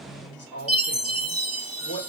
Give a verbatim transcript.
All family. What